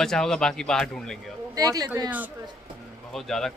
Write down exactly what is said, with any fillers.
बचा होगा बाकी बाहर ढूंढ लेंगे। देख लेते हैं यहाँ पर बहुत ज्यादा